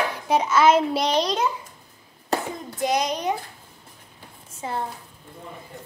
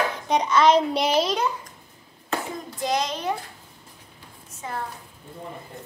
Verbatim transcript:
that I made today. So